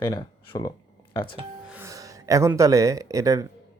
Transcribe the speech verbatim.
তাই না? ষোলো। আচ্ছা, এখন তাহলে এটার